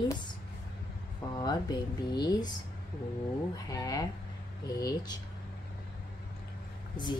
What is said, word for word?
is for babies who have age zero